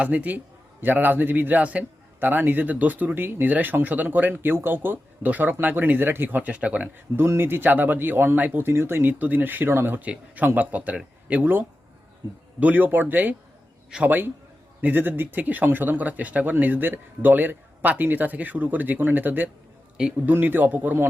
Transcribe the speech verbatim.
রাজনীতি যারা রাজনীতিবিদরা আছেন তারা নিজেদের দোষ ত্রুটি নিজেরাই সংশোধন করেন, কেউ কাউকে দোষারোপ না করে নিজেরা ঠিক হওয়ার চেষ্টা করেন। দুর্নীতি, চাঁদাবাজি, অন্যায় প্রতিনিয়তই নিত্যদিনের শিরোনামে হচ্ছে সংবাদপত্রের। এগুলো দলীয় পর্যায়ে সবাই নিজেদের দিক থেকে সংশোধন করার চেষ্টা করেন, নিজেদের দলের পাতি নেতা থেকে শুরু করে যে কোনো নেতাদের এই দুর্নীতি, অপকর্ম,